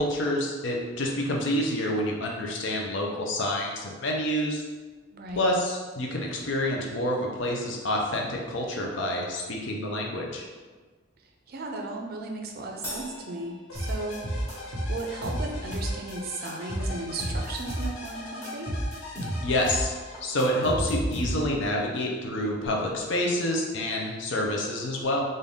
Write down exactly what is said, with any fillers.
cultures, it just becomes easier when you understand local signs and menus. Right. Plus, you can experience more of a place's authentic culture by speaking the language. Yeah, that all really makes a lot of sense to me. So, will it help with understanding signs and instructions in a foreign country? Yes, so it helps you easily navigate through public spaces and services as well.